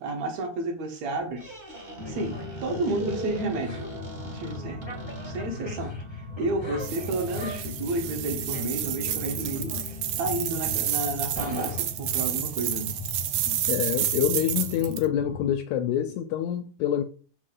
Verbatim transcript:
Farmácia é uma coisa que você abre. Sim, todo mundo precisa de remédio. Tipo, sem, sem exceção. Eu, você, pelo menos duas vezes aí por mês, uma vez por mês no mínimo, tá indo na, na, na farmácia comprar alguma coisa. É, eu mesmo tenho um problema com dor de cabeça, então pela,